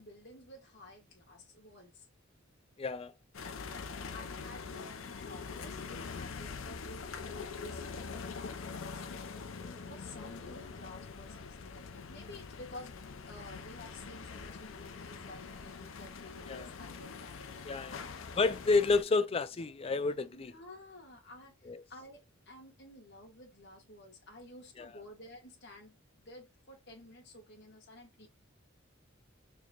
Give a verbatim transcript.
buildings with high glass walls. Yeah. I had learned progress in paper buildings because because some good glass was easy. Like maybe it's because uh, we have seen so many movies and we get Yeah. pictures that way that way. Yeah, yeah. But they look so classy. I would agree. Yeah, I Yes. I am in love with glass walls. I used to Yeah. go there and stand there for ten minutes soaking in the sun and sleep.